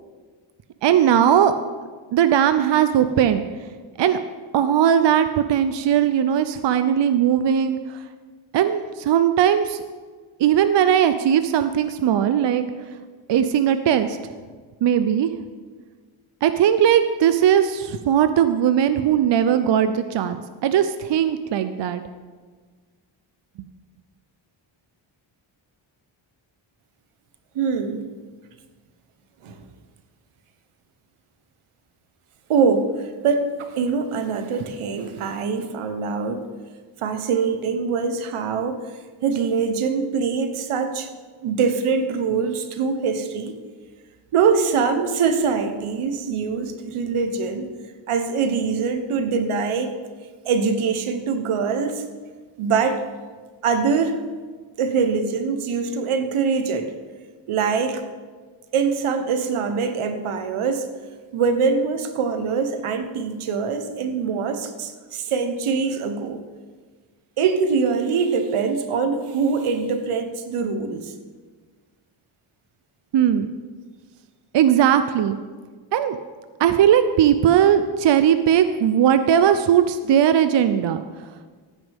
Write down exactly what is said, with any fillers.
And now the dam has opened, and all that potential, you know, is finally moving. And sometimes, even when I achieve something small, like acing a test, maybe, I think like this is for the women who never got the chance. I just think like that. Oh, but you know, another thing I found out fascinating was how religion played such different roles through history. No, some societies used religion as a reason to deny education to girls, but other religions used to encourage it. Like in some Islamic empires, women were scholars and teachers in mosques centuries ago. It really depends on who interprets the rules. Hmm. Exactly. And I feel like people cherry pick whatever suits their agenda.